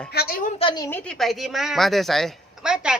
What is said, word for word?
ผักอีหุ่มตอนนี้มีที่ไปที่มามาเทใส่มาจาก